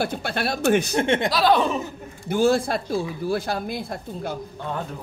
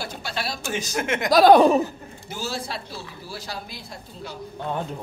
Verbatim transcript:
Cepat sangat bers. Tak tahu. Dua satu, dua Syamil, satu kau. Aduh.